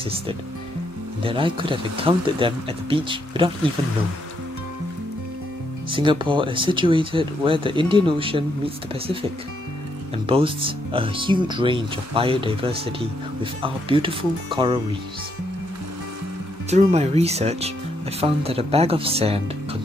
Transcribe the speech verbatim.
existed, and that I could have encountered them at the beach without even knowing. Singapore is situated where the Indian Ocean meets the Pacific, and boasts a huge range of biodiversity with our beautiful coral reefs. Through my research, I found that a bag of sand